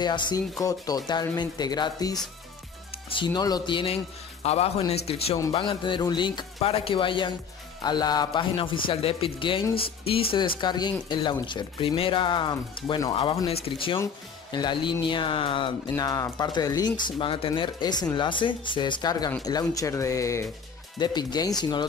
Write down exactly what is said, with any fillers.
G T A cinco totalmente gratis. Si no lo tienen, abajo en la descripción van a tener un link para que vayan a la página oficial de Epic Games y se descarguen el launcher. Primera, bueno, abajo en la descripción, en la línea, en la parte de links van a tener ese enlace. Se descargan el launcher de, de Epic Games si no lo